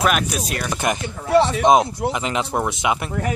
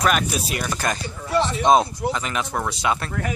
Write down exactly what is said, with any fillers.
Practice here. Okay. Oh, I think that's where we're stopping.